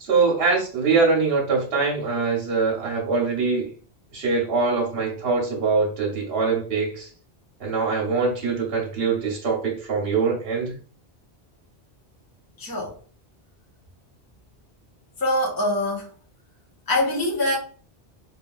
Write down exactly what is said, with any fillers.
So, as we are running out of time, as uh, I have already shared all of my thoughts about uh, the Olympics, and now I want you to conclude this topic from your end. Sure. From uh, I believe that